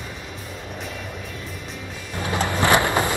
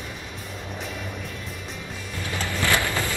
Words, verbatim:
(no speech)